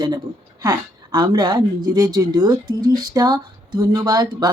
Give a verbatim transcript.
জানাবো। হ্যাঁ, আমরা নিজেদের জন্য তিরিশটা ধন্যবাদ